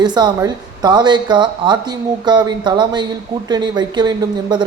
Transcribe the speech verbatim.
பேசாமல் தாவேகா அதிமுகவின் தலைமையில் கூட்டணி வைக்க வேண்டும் என்பதற்கு